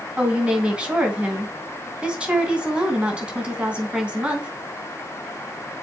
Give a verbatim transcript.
Oh, you may make sure of him. His charities alone amount to twenty thousand francs a month."